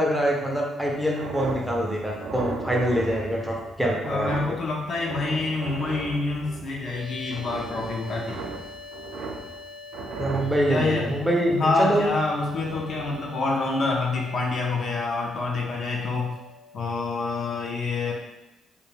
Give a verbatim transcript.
एक मतलब आईपीएल में कौन निकाल देगा, कौन फाइनल ले जाएगा ट्रॉफी, क्या लगता है? मेरे को तो लगता है भाई मुंबई इंडियंस ले जाएगी इस बार ट्रॉफी उठा के। मुंबई मुंबई हाँ चलो क्या उसमें तो क्या मतलब ऑलराउंडर हार्दिक पांड्या हो गया, और तो और देखा जाए तो ये